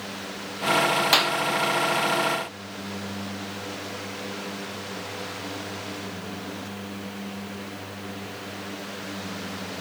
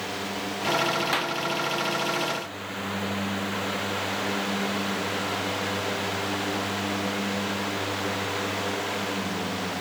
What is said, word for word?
(no speech)